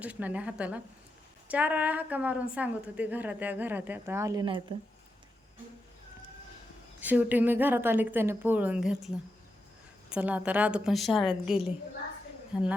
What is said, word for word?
कृष्णाने हाताला चार वेळा हाका मारून सांगत होते घरात या घरात या, आता आले नाही तर शेवटी मी घरात आले की त्याने पोळून घेतलं. चला आता राधू पण शाळेत गेली. ह्यांना